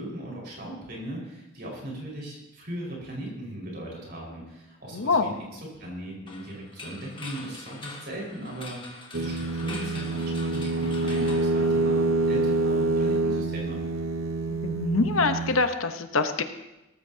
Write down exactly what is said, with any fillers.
Bögen oder auch Staubringe, die auf natürlich frühere Planeten hingedeutet haben. Auch sowas wie einen Wow. Exoplaneten direkt zu entdecken ist zwar recht selten, aber diese Strukturen zeigen anscheinend schon auf ein etwas ältere, ältere Planetensysteme. Niemals gedacht, dass es das gibt.